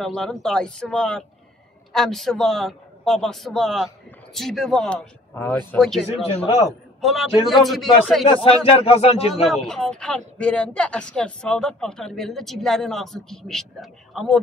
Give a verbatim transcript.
Onların dayısı var, əmsi var, babası var, cibi var. Ay, o bizim general. General rütbəsində Səncər Qazan general olur. Paltar verəndə, əskər saldat paltar verəndə ciblərin ağzını tikmişdilər. Amma o